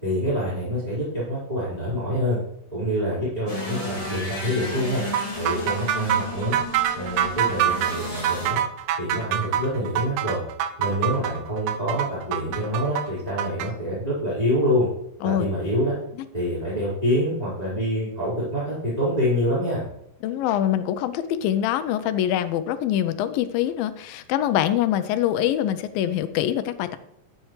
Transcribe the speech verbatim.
thì cái bài này nó sẽ giúp cho mắt của bạn đỡ mỏi hơn, cũng như là giúp cho mắt bạn truyền cảm lý được luôn nha. Tại vì con mắt bạn muốn cái thời gian làm việc mặt trời thì nó ảnh hưởng rất là nhiều đến mắt rồi, nên nếu mà bạn không có tập luyện cho nó thì sau này nó sẽ rất là yếu luôn. Và khi Ôi, mà yếu đó thì phải đeo kiếng hoặc là đi phẫu thuật mắt á, thì tốn tiền nhiều lắm nha. đúng rồi, mà mình cũng không thích cái chuyện đó nữa, phải bị ràng buộc rất là nhiều mà tốn chi phí nữa. Cảm ơn bạn nha, mình sẽ lưu ý và mình sẽ tìm hiểu kỹ về các bài tập